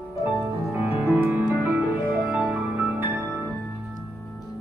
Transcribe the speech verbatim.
(no speech)